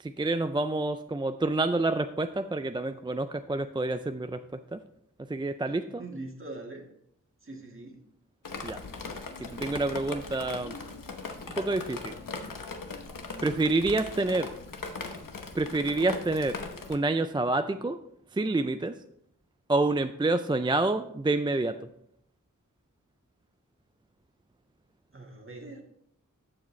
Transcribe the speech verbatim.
Si quieres nos vamos como turnando las respuestas para que también conozcas cuáles podrían ser mis respuestas. Así que, ¿estás listo? Listo, dale. Sí, sí, sí. Ya. Y te tengo una pregunta un poco difícil. ¿Preferirías tener, preferirías tener un año sabático sin límites o un empleo soñado de inmediato? A ver.